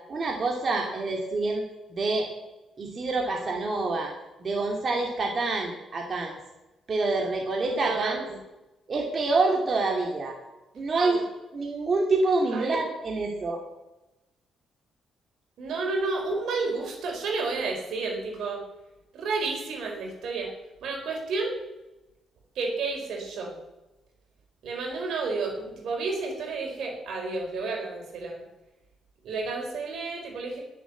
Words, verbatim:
Una cosa es decir de Isidro Casanova, de González Catán a Camps, pero de Recoleta a Camps es peor todavía. No hay ningún tipo de humildad en eso. No, no, no, un mal gusto, yo le voy a decir, tipo, rarísima esa historia. Bueno, cuestión que, ¿qué hice yo? Le mandé un audio, tipo, vi esa historia y dije, adiós, le voy a cancelar. Le cancelé, tipo, le dije,